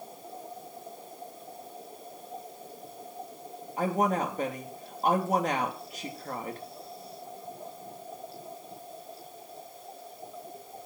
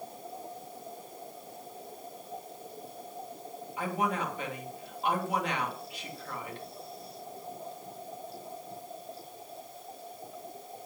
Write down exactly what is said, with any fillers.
I won out, Benny. I won out, she cried.